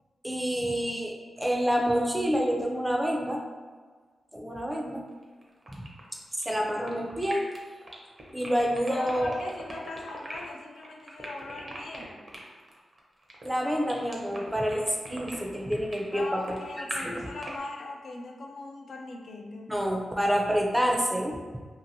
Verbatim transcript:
Y en la mochila yo tengo una venda, tengo una venda, se la amarro en el pie y lo ayudo. La venda, mi amor, para el esguince que tiene en el pie para apretarse. No, para apretarse.